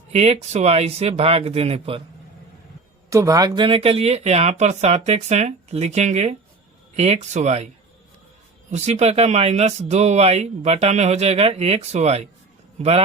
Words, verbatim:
X Y से भाग देने पर। तो भाग देने के लिए यहाँ पर सात एक्स है, लिखेंगे एक्स वाई। उसी प्रकार माइनस दो वाई बटा में हो जाएगा एक्स वाई बराबर